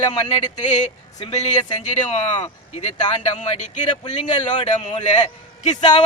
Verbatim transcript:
மண்ணெடுத்து சிம்பிளிய செஞ்சிடுவோம். இது தாண்டம் அடிக்கிற புள்ளிங்களோட மூளை கிசாவ